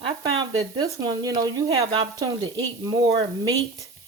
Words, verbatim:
I found that this one, you know, you have the opportunity to eat more meat